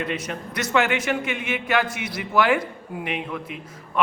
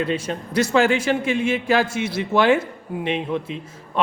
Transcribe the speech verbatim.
Respiration respiration के लिए क्या चीज़ रिक्वायर नहीं होती।